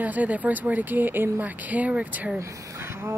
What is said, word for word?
I say that first word again in my character.